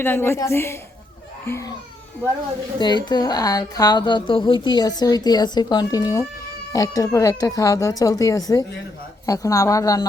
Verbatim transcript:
এই তো আর খাওয়া দাওয়া তো হইতেই আছে হইতেই আছে কন্টিনিউ একটার পর একটা খাওয়া দাওয়া চলতেই আছে। এখন আবার রান্না